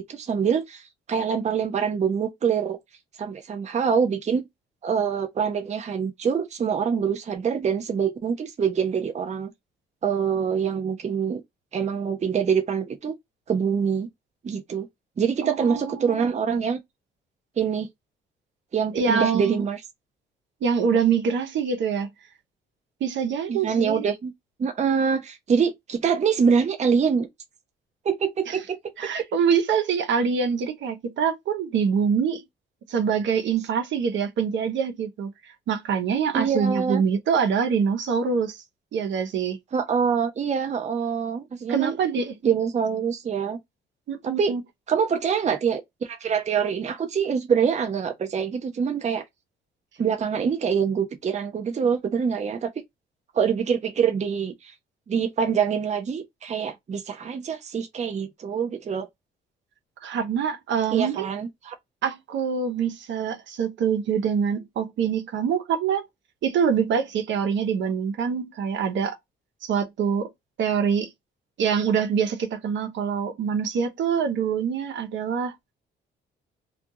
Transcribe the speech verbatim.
itu sambil kayak lempar-lemparan bom nuklir sampai somehow bikin uh, planetnya hancur, semua orang baru sadar dan sebaik mungkin sebagian dari orang uh, yang mungkin emang mau pindah dari planet itu ke bumi gitu. Jadi kita termasuk keturunan orang yang ini yang pindah yang, dari Mars, yang udah migrasi gitu ya. Bisa jadi kan sih. Ya udah. Uh, jadi kita nih sebenarnya alien. Bisa sih alien. Jadi kayak kita pun di bumi sebagai invasi gitu ya, penjajah gitu. Makanya yang aslinya iya. bumi itu adalah dinosaurus. Iya gak sih? Uh, uh, iya, uh, uh. Kenapa di dinosaurus ya? Hmm. Tapi kamu percaya nggak kira-kira teori ini? Aku sih sebenarnya agak nggak percaya gitu. Cuman kayak belakangan ini kayak ganggu pikiranku gitu loh. Bener nggak ya? Tapi kalau dipikir-pikir di dipanjangin lagi kayak bisa aja sih kayak gitu gitu loh. Karena um, iya kan? Aku bisa setuju dengan opini kamu karena itu lebih baik sih teorinya dibandingkan kayak ada suatu teori yang udah biasa kita kenal kalau manusia tuh dulunya adalah